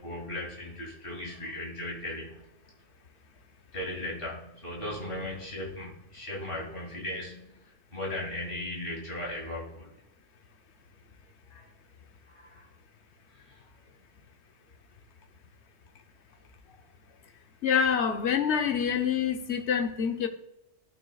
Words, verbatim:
or blends into stories we enjoy telling telling later. So those moments shape shape my confidence more than any lecturer ever could. Yeah, when I really sit and think